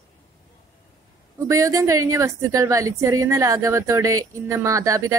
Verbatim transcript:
ഉപയോഗം കഴിഞ്ഞ വസ്തുക്കൾ വലിച്ചെറിയുന്ന ലാഘവത്തോടെ ഇന്ന് മാതാപിതാക്കൾ